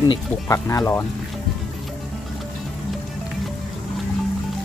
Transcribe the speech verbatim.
เทคนิคปลูกผักหน้าร้อน